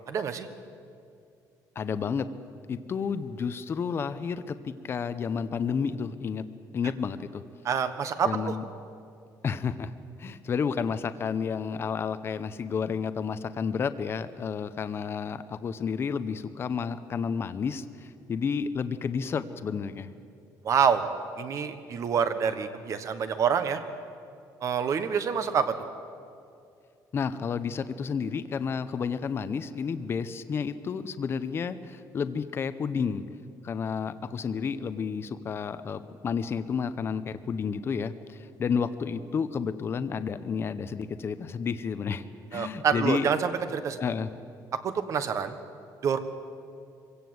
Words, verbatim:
Ada nggak sih? Ada banget. Itu justru lahir ketika zaman pandemi tuh, inget inget banget itu. Eee, masak apa Zaman tuh? sebenarnya bukan masakan yang ala-ala kayak nasi goreng atau masakan berat ya, eee, karena aku sendiri lebih suka makanan manis, jadi lebih ke dessert sebenarnya. Wow, ini di luar dari kebiasaan banyak orang ya. Eee, lo ini biasanya masak apa tuh? Nah, kalau dessert itu sendiri karena kebanyakan manis, ini base-nya itu sebenarnya lebih kayak puding. Karena aku sendiri lebih suka, eee, manisnya itu makanan kayak puding gitu ya. Dan waktu itu kebetulan ada ini ada sedikit cerita sedih sih sebenarnya. Eee, entar dulu, Jadi jangan sampai ke cerita sedih. heeh, Aku tuh penasaran, door